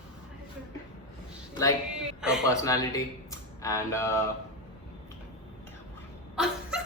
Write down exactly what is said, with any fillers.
like her personality and uh,